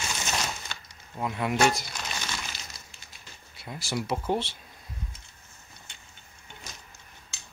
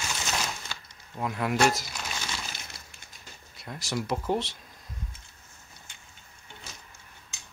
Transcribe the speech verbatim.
one-handed. Okay, some buckles.